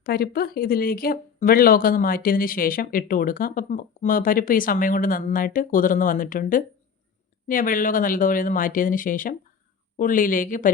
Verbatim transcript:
പരിപ്പ് ഇതിലേക്ക് വെള്ളമൊക്കെ ഒന്ന് മാറ്റിയതിന് ശേഷം ഇട്ട് കൊടുക്കാം. അപ്പം പരിപ്പ് ഈ സമയം കൊണ്ട് നന്നായിട്ട് കുതിർന്ന് വന്നിട്ടുണ്ട്. ഇനി ആ വെള്ളമൊക്കെ നല്ലതുപോലെ ഒന്ന് മാറ്റിയതിന് ശേഷം ഉള്ളിയിലേക്ക്